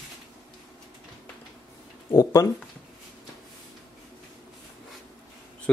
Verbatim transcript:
open.